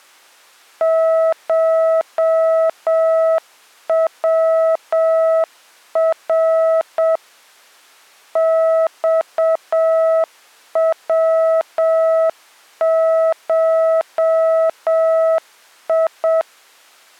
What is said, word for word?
(no speech)